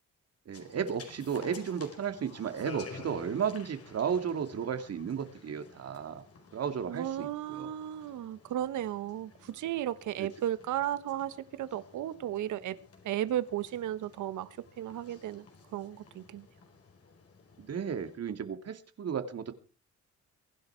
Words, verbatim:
네. 앱 없이도 앱이 좀 더 편할 수 있지만 앱 없이도 얼마든지 브라우저로 들어갈 수 있는 것들이에요 다. 브라우저로 할 수 있고요. 아 그러네요. 굳이 이렇게 그렇죠. 앱을 깔아서 하실 필요도 없고 또 오히려 앱 앱을 보시면서 더 막 쇼핑을 하게 되는 그런 것도 있겠네요. 네. 그리고 인제 뭐 패스트푸드 같은 것도